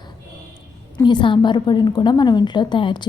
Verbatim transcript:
ఈ సాంబార్ పొడిని కూడా మనం ఇంట్లో తయారు